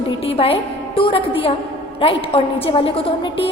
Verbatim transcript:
D T by two रख दिया, right, और नीचे वाले को तो हमने टी